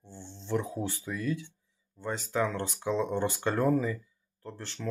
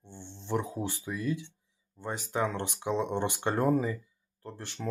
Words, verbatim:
вверху стоїть, весь стан розкалений, тобі ж